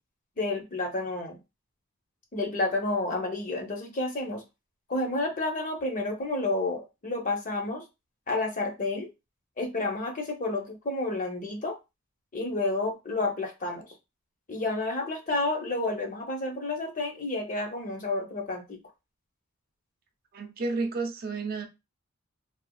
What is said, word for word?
del plátano, del plátano amarillo. Entonces, ¿qué hacemos? Cogemos el plátano, primero como lo, lo pasamos a la sartén, esperamos a que se coloque como blandito y luego lo aplastamos. Y ya una vez aplastado, lo volvemos a pasar por la sartén y ya queda con un sabor crocantico. Ay, qué rico suena.